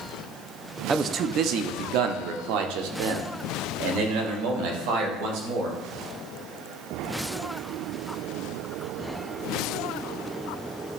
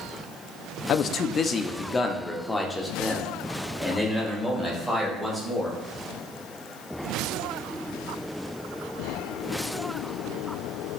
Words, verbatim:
I was too busy with the gun to reply just then, and in another moment I fired once more.